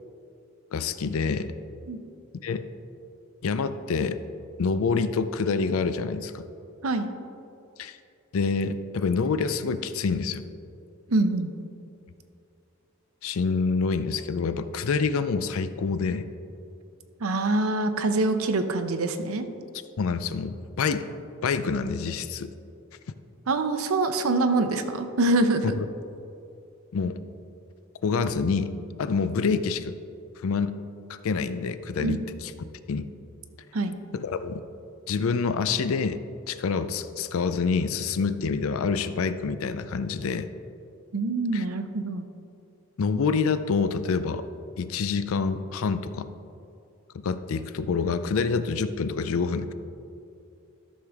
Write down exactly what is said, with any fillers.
が好きで、で、山って上りと下りがあるじゃないですか。はい。で、やっぱり上りはすごいきついんですよ。うん。しんどいんですけど、やっぱ下りがもう最高で、ああ、風を切る感じですね。そうなんですよ。もうバイ、バイクなんで実質。ああ、そう、そんなもんですか？もう漕がずに、あともうブレーキしか踏まかけないんで、下りって基本的に。はい。だからもう自分の足で力をつ使わずに進むっていう意味では、ある種バイクみたいな感じで、うん、なるほど。上りだと、例えばいちじかんはんとかかかっていくところが、下りだとじゅっぷんとかじゅうごふんで